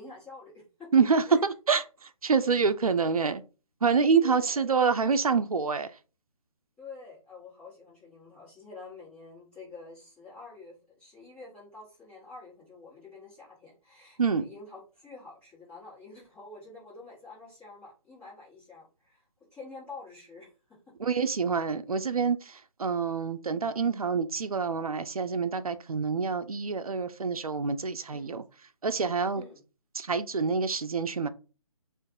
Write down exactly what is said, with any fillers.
影响效率。确实有可能哎，反正樱桃吃多了还会上火哎。对啊，我好喜欢吃樱桃。新西兰每年这个十二月份、十一月份到次年的二月份，就是我们这边的夏天，嗯，樱桃巨好吃，就南岛的樱桃，我真的我都每次按照箱买，一买买一箱，我天天抱着吃。我也喜欢。我这边，嗯，等到樱桃你寄过来我们马来西亚这边，大概可能要一月、二月份的时候，我们这里才有，而且还要嗯。踩准那个时间去买。